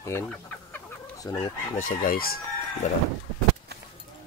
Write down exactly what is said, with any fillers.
Yan. So, nangit na siya guys. Dara.